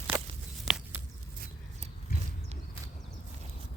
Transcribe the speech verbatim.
(no speech)